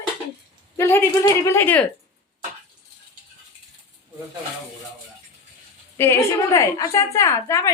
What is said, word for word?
बेलहायदो बेलहायदो बेलहायदो दे एसे बेलहाय आच्छा आच्छा जाबाय